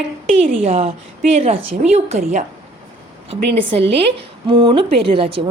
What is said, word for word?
Bacteria, பேரூராட்சியம் யூக்கரியா அப்படின்னு சொல்லி மூணு பேரூராட்சி.